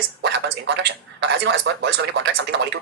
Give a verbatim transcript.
is what happens in contraction. Now, as you know, as per Boyle's law, when you contract something, the molecule